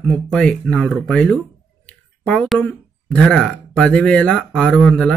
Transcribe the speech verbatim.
ముప్పై నాలుగు రూపాయలు. పావు తులం ధర పదివేల ఆరు వందల